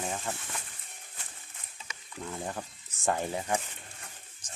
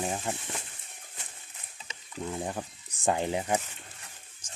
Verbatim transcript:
นะครับมาแล้วครับใส่แล้วครับ